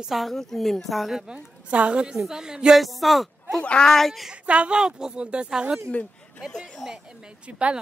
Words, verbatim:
quarante même, quarante, quarante même. Je sens. Aïe, ça va en profondeur, quarante même. Et puis, mais, mais tu parles